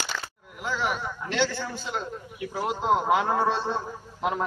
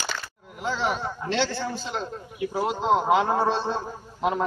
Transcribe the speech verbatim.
ఇలాగా అనేక సమస్యలు ఈ ప్రభుత్వం రానున్న రోజులు మనం